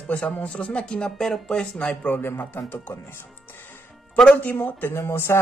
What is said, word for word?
pues a monstruos máquina, pero pues no hay problema tanto con eso. Por último tenemos a